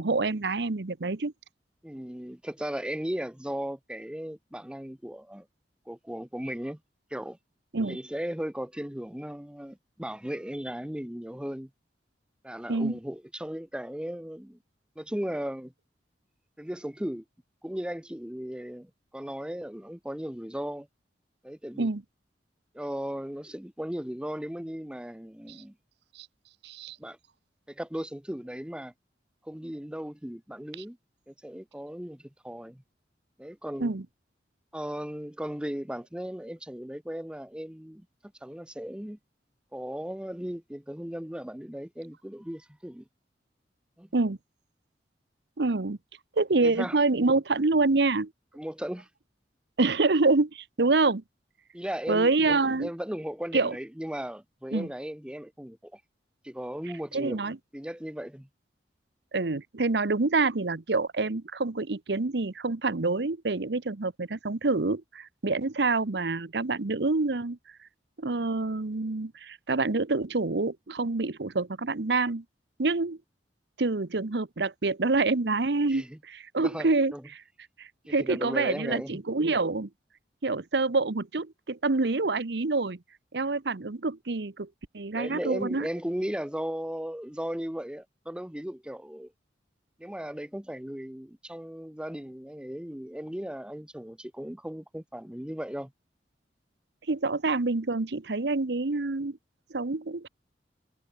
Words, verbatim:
hộ em gái em về việc đấy chứ. thì thật ra là em nghĩ là do cái bản năng của của của của mình ấy, kiểu Ừ. mình sẽ hơi có thiên hướng ờ, bảo vệ em gái mình nhiều hơn là là Ừ. ủng hộ trong những cái, nói chung là cái việc sống thử cũng như anh chị có nói là nó cũng có nhiều rủi ro đấy, tại Ừ. vì ờ, nó sẽ có nhiều rủi ro nếu mà như mà bạn cái cặp đôi sống thử đấy mà không đi đến đâu thì bạn nữ sẽ có nhiều thiệt thòi đấy. Còn Ừ. ờ, còn về bản thân em em trải nghiệm đấy của em là em chắc chắn là sẽ có đi tiến tới hôn nhân với bạn nữ đấy, em quyết định đi sống thử. Ừ. Ừ. Thế thì Thế sao hơi bị mâu thuẫn luôn nha. có mâu thuẫn? Đúng không? Ý là em Với ờ, em em vẫn ủng hộ quan điểm kiểu đấy, nhưng mà với ừ. em gái em thì em lại không ủng hộ, chỉ có một Thế trường thì hợp nói duy nhất như vậy thôi. ừ. Thế nói đúng ra thì là kiểu em không có ý kiến gì, không phản đối về những cái trường hợp người ta sống thử, miễn sao mà các bạn nữ ờ, ờ, các bạn nữ tự chủ, không bị phụ thuộc vào các bạn nam. Nhưng trừ trường hợp đặc biệt đó là em gái em. Ok. Rồi đúng, thì Thế thì đặc có biệt là vẻ em như là gái. chị cũng hiểu hiểu sơ bộ một chút cái tâm lý của anh ý rồi. Em ơi, phản ứng cực kỳ cực kỳ gay Đấy, gắt đấy luôn em á. em cũng nghĩ là do do như vậy á. Có đâu ví dụ kiểu nếu mà đấy không phải người trong gia đình anh ấy thì em nghĩ là anh chồng của chị cũng không không phản ứng như vậy đâu. Thì rõ ràng bình thường chị thấy anh ấy ờ, sống cũng